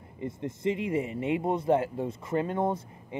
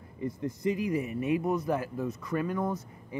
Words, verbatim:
It's the city that enables that those criminals